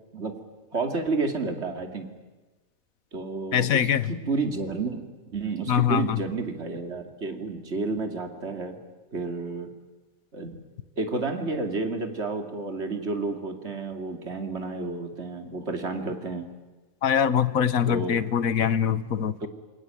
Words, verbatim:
मतलब false allegation रहता है आई थिंक। तो ऐसा है क्या? उसकी पूरी जर्नी उसकी हाँ हाँ पूरी हाँ जर्नी दिखाई है यार, कि वो जेल में जाता है। फिर अ, एक होता है ना कि यार जेल में जब जाओ तो ऑलरेडी जो लोग होते हैं वो गैंग बनाए हुए होते हैं, वो परेशान करते हैं। हाँ यार बहुत परेशान तो करते हैं पूरे गैंग में उसको तो। तो